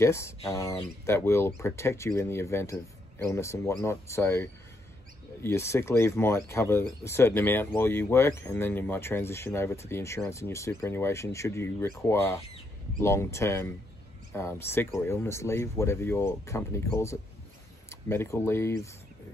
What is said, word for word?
yes, um, that will protect you in the event of illness and whatnot. So your sick leave might cover a certain amount while you work, and then you might transition over to the insurance and your superannuation should you require long-term um, sick or illness leave, whatever your company calls it, medical leave,